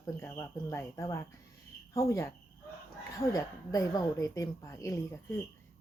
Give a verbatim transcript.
เพิ่นก็ว่าเพิ่นได้แต่ว่าเฮาอยากเฮาอยากได้เว้าได้เต็มปากอีหลีก็คือ